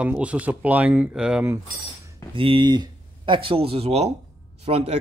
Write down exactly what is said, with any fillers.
I'm also supplying um, the axles as well, front axles.